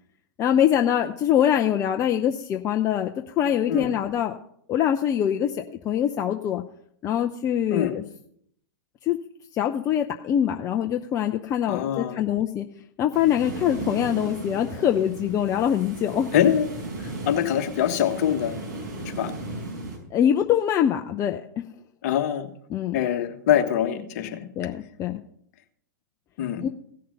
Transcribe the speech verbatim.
然后没想到就是我俩有聊到一个喜欢的，就突然有一天嗯。聊到我俩是有一个小同一个小组，然后去嗯。去小组作业打印吧，然后就突然就看到我在看啊。东西，然后发现两个人看着同样的东西，然后特别激动，聊了很久。诶？啊，那可能是比较小众的，是吧？呃，一部动漫吧，对。啊，嗯。呃，那也不容易，确实。对，对。嗯。